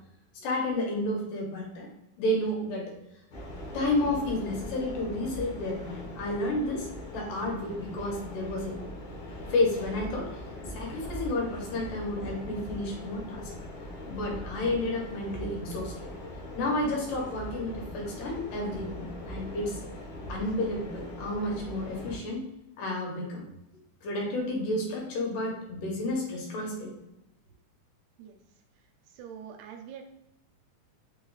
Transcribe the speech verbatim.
stand at the end of their work time. They know that time off is necessary to reset their mind. I learned this the hard way because there was a phase when I thought sacrificing our personal time would help me finish more tasks, but I ended up mentally exhausted. Now I just stop working at a fixed time every evening, and it's unbelievable how much more efficient I have become. Productivity gives structure, but busyness destroys it. Yes. So as we are